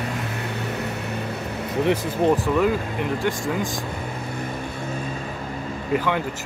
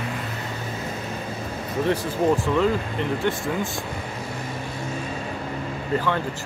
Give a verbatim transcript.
So this is Waterloo in the distance, behind the